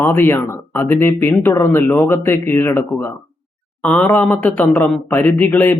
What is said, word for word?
പാതയാണ് അതിനെ പിന്തുടർന്ന് ലോകത്തെ കീഴടക്കുക. ആറാമത്തെ തന്ത്രം പരിധികളെ